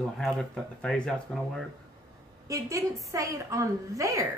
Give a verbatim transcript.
how the, the phase out's going to work? It didn't say it on there.